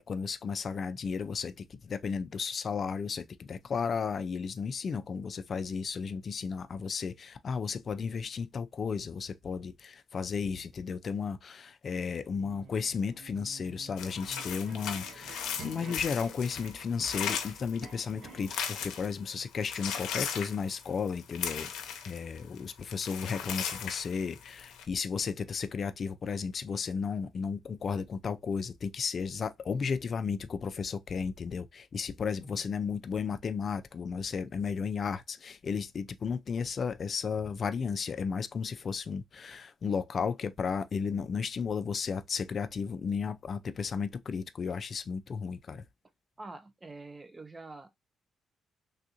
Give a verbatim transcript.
quando você começar a ganhar dinheiro, você vai ter que, dependendo do seu salário, você vai ter que declarar, e eles não ensinam como você faz isso, eles não te ensinam a você, ah, você pode investir em tal coisa, você pode fazer isso, entendeu? Ter uma, é, uma- um conhecimento financeiro, sabe? A gente ter uma, mas no geral, um conhecimento financeiro e também de pensamento crítico, porque, por exemplo, se você questiona qualquer coisa na escola, entendeu? É, os professores reclamam com você, e se você tenta ser criativo, por exemplo, se você não, não concorda com tal coisa, tem que ser exa- objetivamente o que o professor quer, entendeu? E se, por exemplo, você não é muito bom em matemática, mas você é melhor em artes, eles, e, tipo, não tem essa, essa variância. É mais como se fosse um, um local que é pra. Ele não, não estimula você a ser criativo nem a, a ter pensamento crítico. E eu acho isso muito ruim, cara. Ah, é, eu já